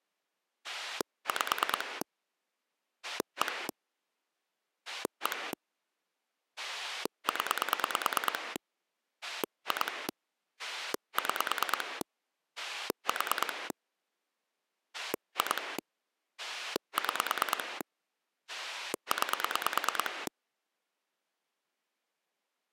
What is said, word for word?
(no speech)